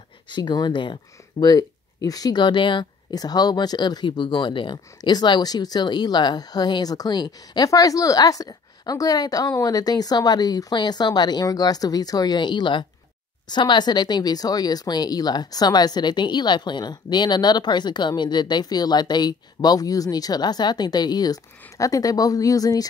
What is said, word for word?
she going down. But if she go down, it's a whole bunch of other people going down. It's like what she was telling Eli, her hands are clean. At first, look, I, I'm glad I ain't the only one that thinks somebody playing somebody in regards to Victoria and Eli. Somebody said they think Victoria is playing Eli. Somebody said they think Eli playing her. Then another person come in that they feel like they both using each other. I said, I think they is. I think they both using each other.